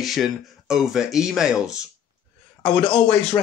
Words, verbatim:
over emails. I would always recommend